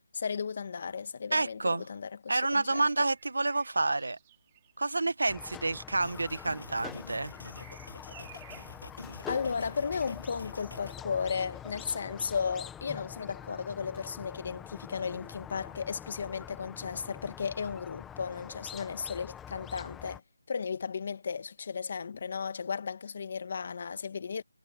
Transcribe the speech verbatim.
Sarei dovuta andare, sarei veramente Ecco, dovuta andare a era questo una domanda concerto. che ti volevo fare. Cosa ne pensi del cambio di cantante? Allora, per me è un po' un colpatore, nel senso, io non sono d'accordo con le persone che identificano i Linkin Park esclusivamente con Chester, perché è un gruppo, non, c'è- non è solo il cantante. Però inevitabilmente succede sempre, no? Cioè, guarda anche solo i Nirvana, se vedi Nirvana